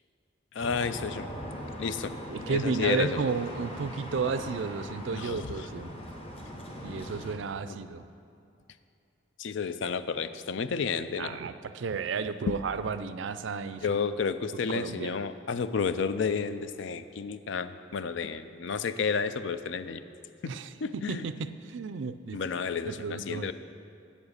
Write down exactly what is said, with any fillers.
Ay, socio. Listo. Y que el Esa sí vinagre era, es como socio. un poquito ácido, lo siento yo, socio. Y eso suena ácido. Sí, socio, está en lo correcto. Está muy inteligente, ¿no? Ah, para que vea, yo puro Harvard y NASA y Yo creo que usted le colombiano. enseñó a su profesor de, de, este, química, bueno, de no sé qué era eso, pero usted le enseñó. Bueno, hágale, eso es una Nosotros no. siguiente.